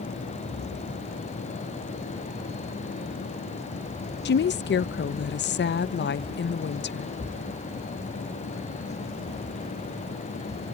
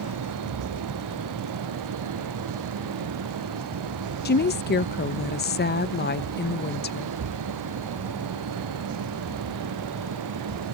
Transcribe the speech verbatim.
Jimmy Scarecrow led a sad life in the winter.